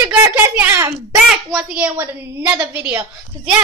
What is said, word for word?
Girl Cassie, I'm back once again with another video. So yeah,